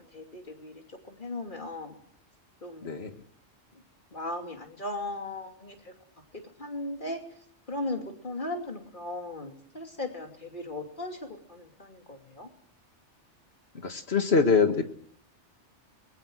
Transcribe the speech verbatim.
대비를 미리 조금 해 놓으면 좀 네. 마음이 안정이 될 것 같기도 한데 그러면 보통 사람들은 그런 스트레스에 대한 대비를 어떤 식으로 하는 편인 거예요? 그러니까 스트레스에 대한 대